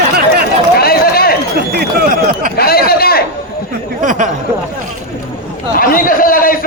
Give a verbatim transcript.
करायचं काय करायचं काय आम्ही कसं लढायचं